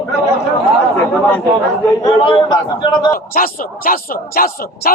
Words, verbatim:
সাতশো সাতশো সাতশো সাতশো